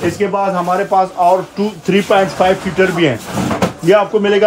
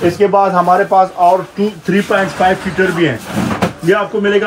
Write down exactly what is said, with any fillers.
इसके बाद हमारे पास और to three point five seater भी हैं। ये आपको मिलेगा